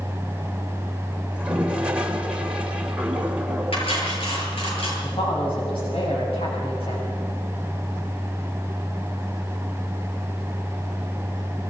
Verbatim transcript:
The fathers in despair captivates him.